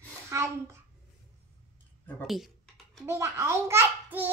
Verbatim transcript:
Thành. Bây giờ em có